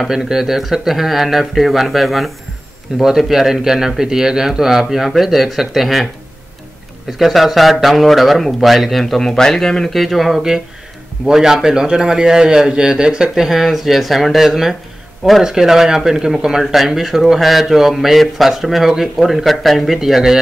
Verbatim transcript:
यहाँ पे इनके देख सकते हैं N F T one by one, बहुत ही प्यारे इनके एन एफ टी दिए गए हैं, तो आप यहाँ पे देख सकते हैं। इसके साथ साथ डाउनलोड अवर मोबाइल गेम, तो मोबाइल गेम इनकी जो होगी वो यहाँ पे लॉन्च होने वाली है, ये, ये देख सकते हैं ये सेवन डेज़ में। और इसके अलावा यहाँ पे इनकी मुकम्मल टाइम भी शुरू है जो मई फर्स्ट में होगी और इनका टाइम भी दिया गया है।